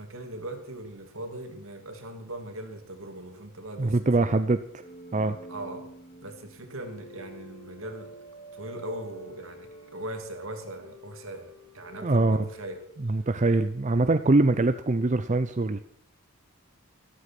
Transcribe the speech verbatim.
مكاني دلوقتي واللي في وضعي ما يبقاش عنده بقى مجال للتجربة، المفروض انت بقى المفروض دوست تبقى فيه. حددت. اه. اه بس الفكرة ان يعني المجال طويل أوي، ويعني واسع واسع واسع، يعني أكتر مما اه، تتخيل. متخيل عامة كل مجالات كمبيوتر ساينس